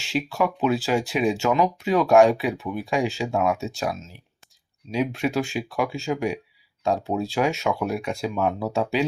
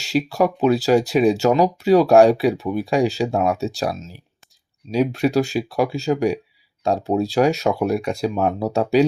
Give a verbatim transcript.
শিক্ষক পরিচয় ছেড়ে জনপ্রিয় গায়কের ভূমিকায় এসে দাঁড়াতে চাননি। নিভৃত শিক্ষক হিসেবে তার পরিচয় সকলের কাছে মান্যতা পেল।